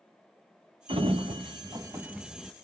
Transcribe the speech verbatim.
(no speech)